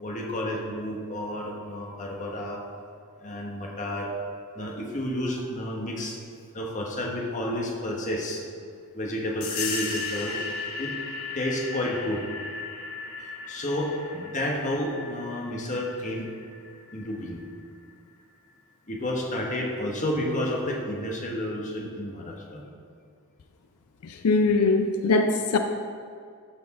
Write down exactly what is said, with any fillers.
what do you call it, moong or you know, harbara and matar. Now, if you use you know, mix you know, farsa with all these pulses, vegetable grain vegetable, it tastes quite good. So that how uh, misal came into being. It was started also because of the industrial revolution in Maharashtra. Hmm, that's